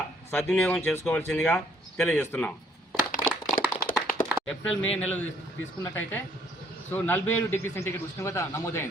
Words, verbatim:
సద్వినియోగం చేసుకోవాల్సిందిగా తెలియజేస్తున్నాం. ఏప్రిల్ మే నెలలో తీసుకున్నట్టయితే సో నలభై ఏడు డిగ్రీ సెంటీగ్రేడ్ ఉష్ణోగ్రత నమోదైంది.